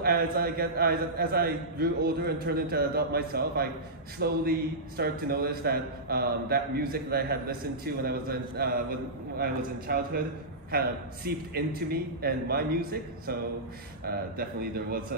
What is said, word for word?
As I get as, as I grew older and turned into an adult myself, I slowly started to notice that um, that music that I had listened to when I was in uh, when, when I was in childhood kind of seeped into me and my music. So uh, definitely there was a